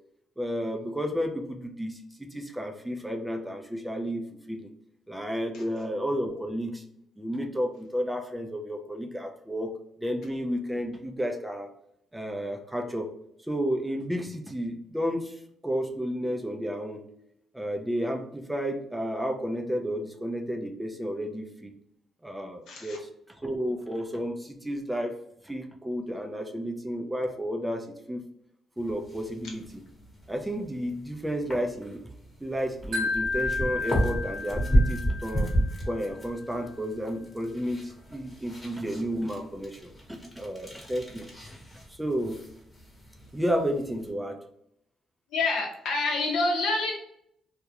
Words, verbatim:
um because when people do this, cities can feel vibrant and socially fulfilling. Like um all your colleagues, you meet up with other friends of your colleague at work, then during weekend you guys can um catch up. So in big city don't cause loneliness on their own. um They amplify um how connected or disconnected a person already feel. um Yes. So for some cities life feel cold and isolating, while for others it feel full of possibility. I think the difference lies in lies in in ten tion, effort and the ability to turn um constant proxim proximity into genuine human connection. um Thank you. So do you have anything to add? Yeah, uh, you know, learning.